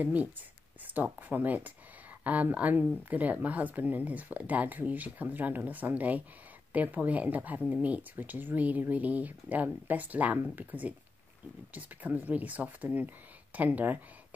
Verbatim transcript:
the meat stock from it. Um, I'm gonna, my husband and his dad, who usually comes around on a Sunday, they'll probably end up having the meat, which is really, really um, best lamb, because it just becomes really soft and tender.